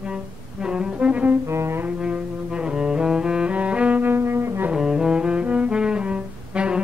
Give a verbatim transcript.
(no speech)